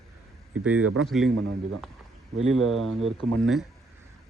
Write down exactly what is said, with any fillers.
இப்போ இதுக்கப்புறம் ஃபில்லிங் பண்ண வேண்டியதுதான். வெளியில் அங்கே இருக்க மண்